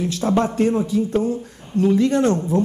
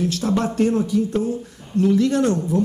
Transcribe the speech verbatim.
A gente está batendo aqui, então não liga não. Vamos